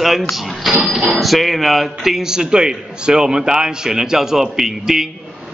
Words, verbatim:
N 级，所以呢，丁是对的，所以我们答案选的叫做丙丁。